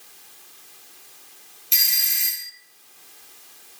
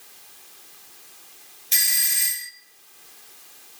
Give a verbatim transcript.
(no speech)